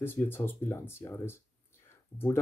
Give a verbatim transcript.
des Wirtshausbilanzjahres. Obwohl